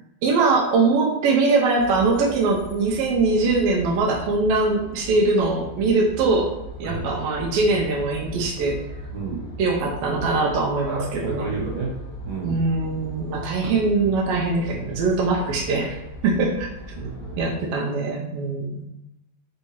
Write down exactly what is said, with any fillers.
今思ってみれば、やっぱあの時のにせんにじゅうねんのまだ混乱しているのを見ると、やっぱまあいちねんでも延期してよかったのかなとは思いますけどね。あるよね。うん、まあ大変は大変ですけど、ずっとマスクしてやってたんで。うん